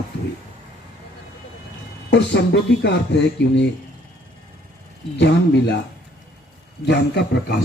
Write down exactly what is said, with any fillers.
हुई। और समृद्धि का अर्थ है कि उन्हें ज्ञान मिला, ज्ञान का प्रकाश